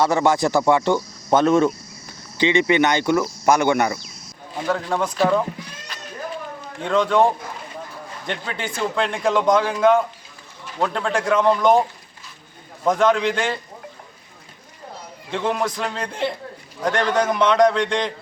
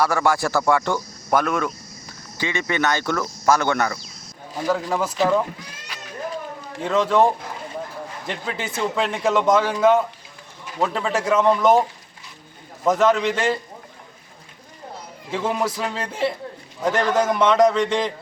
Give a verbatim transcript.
ఆదర భాషతో పాటు పలువురు టీడీపీ నాయకులు పాల్గొన్నారు. అందరికీ నమస్కారం. ఈరోజు జెడ్పీటీసీ ఉప ఎన్నికల్లో భాగంగా ఒంటిమిట్ట గ్రామంలో బజార్ వీధి, దిగువ ముస్లిం వీధి, అదేవిధంగా మాడా వీధి,